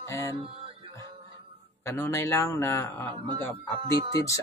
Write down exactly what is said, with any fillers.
and kanunay lang na uh, mag-updated sa